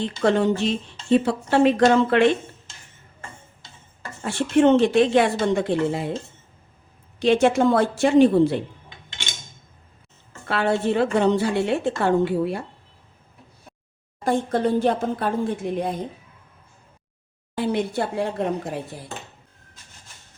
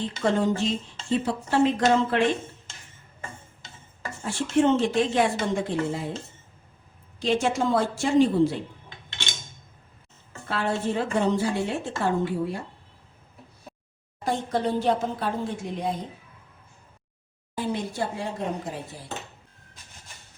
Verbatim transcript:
ही कलोंजी ही फक्त मी गरम कढईत अशी फिरून घेते. गॅस बंद केलेला आहे की याच्यातलं मॉइश्चर निघून जाईल. काळं जिरं गरम झालेले ते काढून घेऊया. आता ही कलोंजी आपण काढून घेतलेली आहे. मिरची आपल्याला गरम करायची आहे.